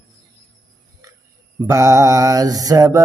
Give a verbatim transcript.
বাজাবা